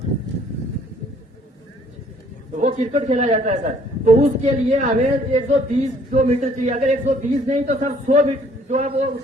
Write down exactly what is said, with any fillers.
वो क्रिकेट खेला जाता है सर, तो उसके लिए हमें एक सौ बीस जो मीटर चाहिए। अगर एक सौ बीस नहीं तो सर सौ मीटर जो है वो